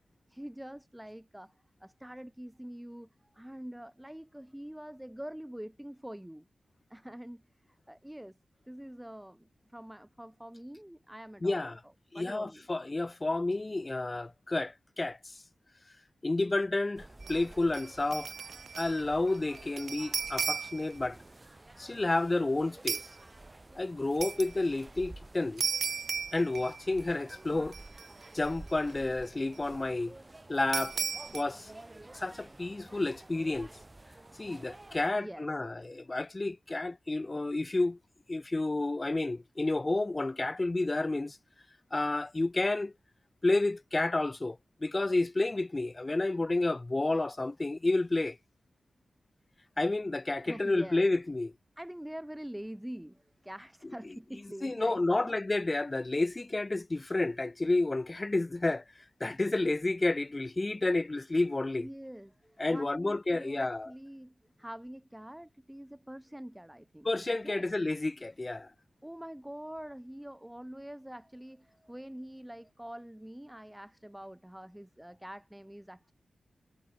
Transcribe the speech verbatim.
He just like uh, uh, started kissing you, and uh, like uh, he was a girly waiting for you. And uh, yes, this is uh, from my for, for me, I am a dog Yeah, lover. What yeah, about you? for yeah, for me, uh, cat cats, independent, playful, and soft. I love they can be affectionate, but still have their own space. I grew up with a little kitten, and watching her explore, jump, and uh, sleep on my lap was such a peaceful experience. See, the cat, Yes. nah, actually, cat, you know, if you, if you, I mean, in your home, one cat will be there means, uh, you can play with cat also because he's playing with me. When I'm putting a ball or something, he will play. I mean, the cat kitten will Yes, play with me. I think they are very lazy. Cats are very You see, lazy, no, I not think. like that. Yeah. The lazy cat is different. Actually, one cat is there. That is a lazy cat. It will eat and it will sleep only. Yes, And but one more if cat, you yeah. actually having a cat, it is a Persian cat, I think. Persian cat Okay. is a lazy cat. Yeah. Oh my God, he always actually when he like called me, I asked about how his uh, cat name is actually.